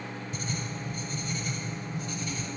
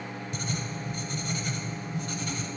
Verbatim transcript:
(no speech)